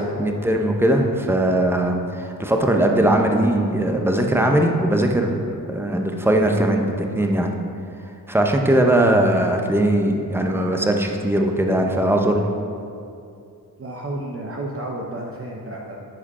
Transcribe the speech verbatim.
ميد ترم وكده، فالفتره اللي قبل العملي دي بذاكر عملي وبذاكر للفاينل كمان الاثنين يعني. فعشان كده بقى هتلاقيني يعني ما بسالش كتير وكده يعني، فاعذر. لا حاول حاول تعوض بقى، انا فاهم.